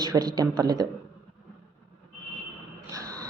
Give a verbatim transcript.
Temple ಇದು.